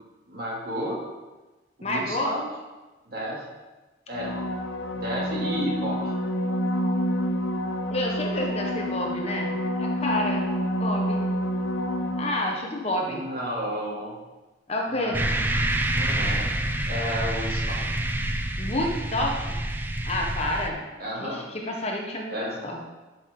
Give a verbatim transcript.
Margot. Margot? Deve. É. Deve e Bob. Meu, certeza deve ser Bob, né? A cara. Bob. Ah, chuto Bob. Não. É o quê? É o Woodstock. Woodstock? Ah, para. Uhum. Que, que passarinho chama Woodstock?